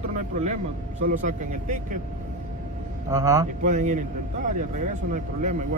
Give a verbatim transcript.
no hay problema, solo sacan el ticket. Ajá. Y pueden ir a intentar y al regreso no hay problema. Igual